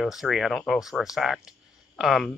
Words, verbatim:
oh three. I don't know for a fact. Um,